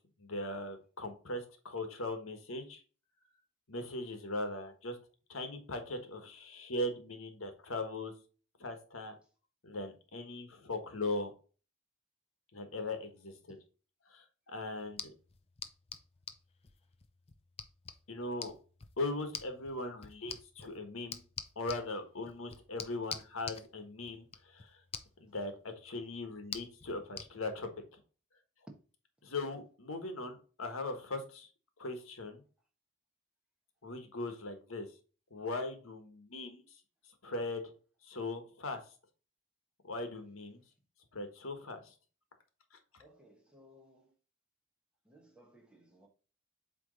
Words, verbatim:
the compressed cultural message messages rather, just tiny packet of shared meaning that travels faster than any folklore had ever existed. And you know, almost everyone relates to a meme, or rather, almost everyone has a meme that actually relates to a particular topic. So, moving on, I have a first question which goes like this: why do memes spread so fast? Why do memes spread so fast? Okay, so this topic is one.